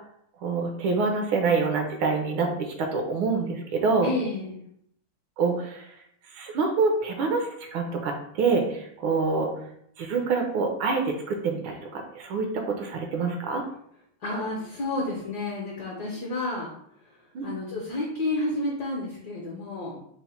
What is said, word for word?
こう、手放せないような時代になってきたと思うんですけど、ええ。こう、スマホを手放す時間とかって、こう、自分からこう、あえて作ってみたりとかって、そういったことされてますか？ああ、そうですね。なんか私は、うん。あの、ちょっと最近始めたんですけれども、